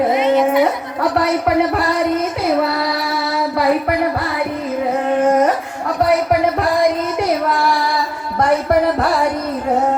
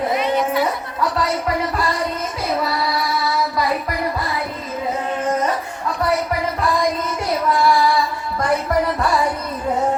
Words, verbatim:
बाई पण भारी देवा, बाई पण भारी र, बाई पण भारी देवा, बाई पण भारी र.